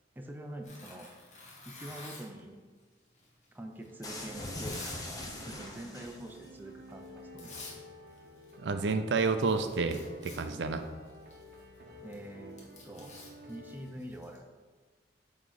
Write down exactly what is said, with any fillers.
え、それは何、そのいちわごとに完結する系のストーリーなのか、それとも全体を通して続く感じのストーリー？あ、全体を通してって感じだな。えーっとにシーズン以上ある。